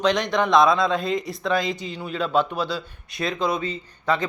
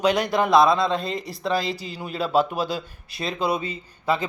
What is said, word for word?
ਪਹਿਲਾਂ ਦੀ ਤਰ੍ਹਾਂ ਲਾਰਾ ਨਾ ਰਹੇ। ਇਸ ਤਰ੍ਹਾਂ ਇਹ ਚੀਜ਼ ਨੂੰ ਜਿਹੜਾ ਵੱਧ ਤੋਂ ਵੱਧ ਸ਼ੇਅਰ ਕਰੋ ਵੀ, ਤਾਂ ਕਿ